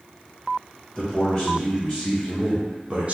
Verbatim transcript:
The porters indeed received him in, but